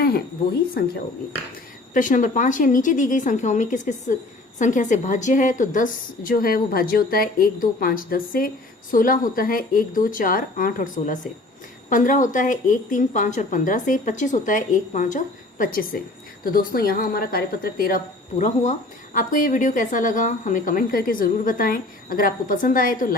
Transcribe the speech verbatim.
हैं वो ही संख्या होगी। प्रश्न नंबर पाँच है, नीचे दी गई संख्याओं में किस किस संख्या से भाज्य है? तो दस जो है वो भाज्य होता है एक दो पाँच दस से, सोलह होता है एक दो चार आठ और सोलह से, पंद्रह होता है एक तीन पाँच और पंद्रह से, पच्चीस होता है एक पाँच और पच्चीस से। तो दोस्तों यहाँ हमारा कार्यपत्रक तेरह पूरा हुआ। आपको ये वीडियो कैसा लगा हमें कमेंट करके ज़रूर बताएं। अगर आपको पसंद आए तो